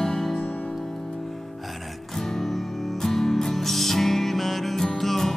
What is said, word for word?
(no speech)